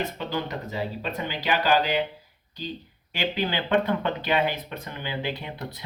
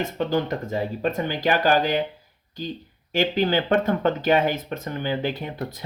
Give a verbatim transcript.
इस पदों तक जाएगी। प्रश्न में क्या कहा गया है कि एपी में प्रथम पद क्या है, इस प्रश्न में देखें तो